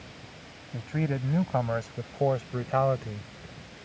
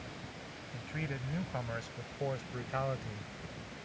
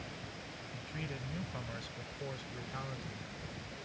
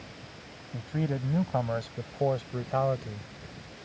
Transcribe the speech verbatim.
He treated newcomers with coarse brutality.